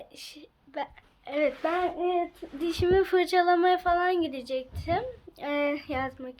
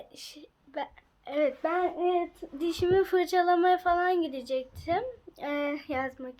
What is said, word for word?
Ben, evet ben e, dişimi fırçalamaya falan gidecektim e, yazmak